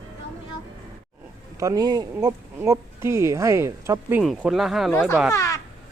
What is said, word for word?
ตอนนี้งบงบที่ให้ช้อปปิ้งคนละห้าร้อยบาท